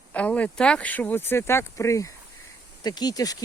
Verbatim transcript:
Але так, щоб оце так при такій тяжкій